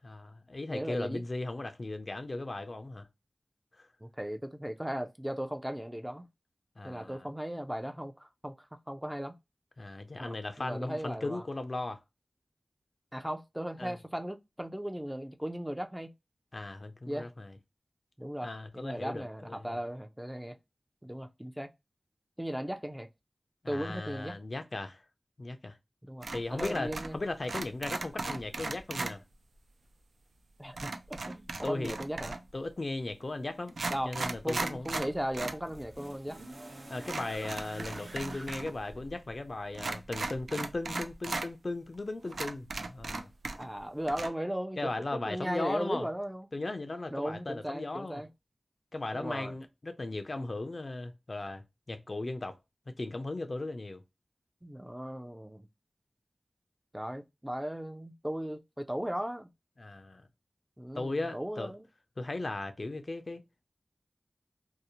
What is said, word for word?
À, ý thầy Nghĩa là kêu là là Binz không có đặt nhiều tình cảm cho cái bài của ổng hả? thì tôi thì có thể là do tôi không cảm nhận điều đó, nên là tôi À, không thấy bài đó không không không có hay lắm. à dạ, anh này Ờ, là nhưng mà tôi fan thấy fan là cứng của Long Lo à? à không, tôi thấy À, fan cứng fan cứng của những người của những người rap hay. à fan cứng của Yeah, rap này. đúng rồi, À, có những thể người hiểu rap được, là có thể học hiểu được. là sẽ nghe. Đúng rồi, chính xác. Giống như là anh Dắt chẳng hạn, tôi cũng thích anh À, Dắt. anh Dắt à, anh Dắt à. Đúng rồi, Thì không anh biết là ấy không biết là thầy có nhận ra cái phong cách âm nhạc của anh Dắt không nào? Tôi Tôi thì thì anh Dắt hả? tôi ít nghe nhạc của anh Dắt lắm, Đâu, cho nên là tôi Phúc, cũng không. Phúc nghĩ sao giờ phong cách âm nhạc của anh Dắt? À, cái bài à, lần đầu tiên tôi nghe cái bài của anh Dắt là cái bài à, từng từng từng từng từng từng từng từng từng từng từng từng. À, À, bây giờ đâu vậy luôn. cái bài đó là bài Sóng Gió đúng không? Tôi nhớ như đó là cái bài tên là Sóng Gió đúng không? Cái bài đó mang rất là nhiều cái âm hưởng uh, gọi là nhạc cụ dân tộc, nó truyền cảm hứng cho tôi rất là nhiều. No. Trời, bài tôi phải tủ cái đó. À, tôi á, tôi, tôi thấy là kiểu như cái cái